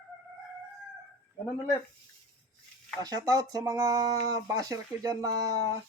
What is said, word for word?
Ganun ulit. Uh, shoutout sa mga basher ko dyan na